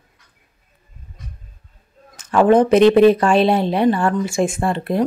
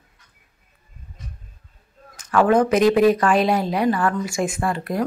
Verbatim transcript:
அவ்வளோ பெரிய பெரிய காயெல்லாம் இல்லை, நார்மல் சைஸ் தான் இருக்குது.